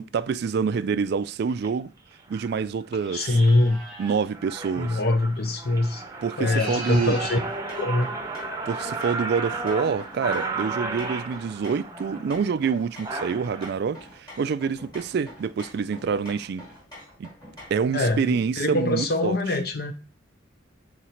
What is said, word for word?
tá precisando renderizar o seu jogo e o de mais outras Sim, nove pessoas. nove pessoas. Porque se É, for do, tanta gente. porque se for do God of War, cara, eu joguei o dois mil e dezoito, não joguei o último que saiu, o Ragnarok, eu joguei eles no P C, depois que eles entraram na Steam. E é uma É, teria experiência que comprar muito só o forte. Renet, né?